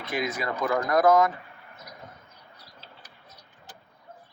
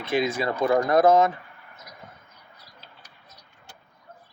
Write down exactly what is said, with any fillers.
Katie's going to put our nut on.